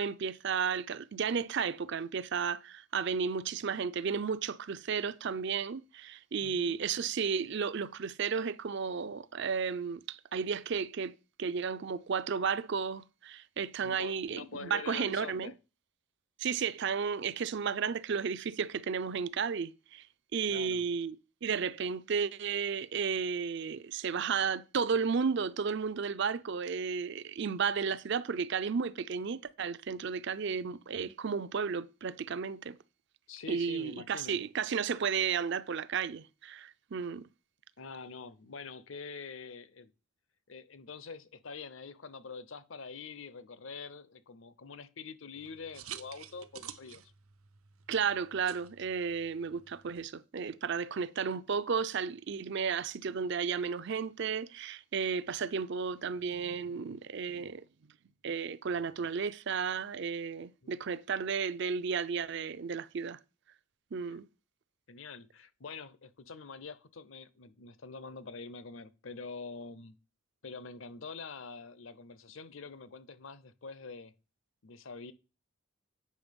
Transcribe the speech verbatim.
empieza, el, ya en esta época empieza a venir muchísima gente, vienen muchos cruceros también, y eso sí, lo, los cruceros es como, eh, hay días que, que, que llegan como cuatro barcos, están no, ahí, no barcos enormes. Sí, sí, están, es que son más grandes que los edificios que tenemos en Cádiz. Y, claro. y de repente eh, se baja todo el mundo, todo el mundo del barco, eh, invaden la ciudad, porque Cádiz es muy pequeñita, el centro de Cádiz es, es como un pueblo prácticamente. Sí, y sí, casi, casi no se puede andar por la calle. Mm. Ah, no, bueno, que... Eh, eh, entonces está bien, ahí es cuando aprovechás para ir y recorrer eh, como, como un espíritu libre en tu auto por los ríos. Claro, claro, eh, me gusta pues eso, eh, para desconectar un poco, sal, irme a sitios donde haya menos gente, eh, pasar tiempo también eh, eh, con la naturaleza, eh, desconectar de, del día a día de, de la ciudad. Mm. Genial. Bueno, escúchame María, justo me, me, me están tomando para irme a comer, pero, pero me encantó la, la conversación, quiero que me cuentes más después de, de esa vida.